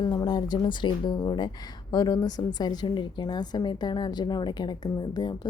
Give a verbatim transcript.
നമ്മുടെ അർജുനും ശ്രീധുവും കൂടെ ഓരോന്ന് സംസാരിച്ചുകൊണ്ടിരിക്കുകയാണ്. ആ സമയത്താണ് അർജുൻ അവിടെ കിടക്കുന്നത്. അപ്പോൾ